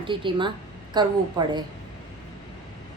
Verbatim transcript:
ક્વોન્ટિટીમાં કરવું પડે.